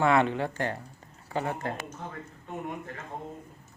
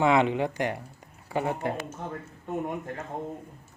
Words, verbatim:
มาหรือแล้วแต่ก็แล้วแต่เข้าไปตู้โน้นเสร็จแล้วเขา